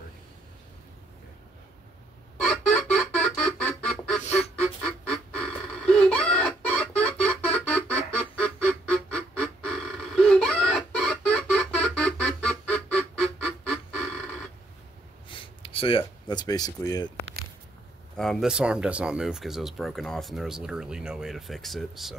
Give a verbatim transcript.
So yeah, that's basically it. Um, this arm does not move because it was broken off and there was literally no way to fix it, so